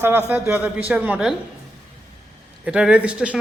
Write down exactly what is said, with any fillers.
আছে দুই হাজার বিশের মডেল। এটা রেজিস্ট্রেশন